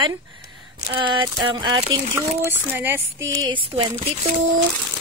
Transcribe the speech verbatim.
At ang ating juice na Nestea is twenty-two.